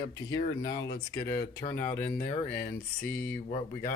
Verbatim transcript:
Up to here, and now let's get a turnout in there and see what we got.